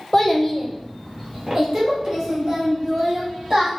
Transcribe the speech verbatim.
Hola, miren, estamos presentando los pa